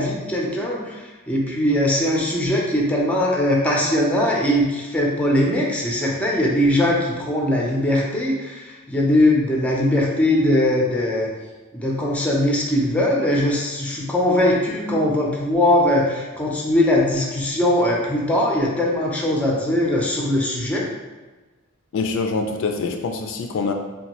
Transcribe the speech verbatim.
vie de quelqu'un. Et puis, euh, c'est un sujet qui est tellement euh, passionnant et qui fait polémique, c'est certain. Il y a des gens qui prônent la liberté. Il y a de, de la liberté de, de, de consommer ce qu'ils veulent. Je, je suis convaincu qu'on va pouvoir euh, continuer la discussion euh, plus tard. Il y a tellement de choses à dire euh, sur le sujet. Et je rejoins tout à fait. Je pense aussi qu'on a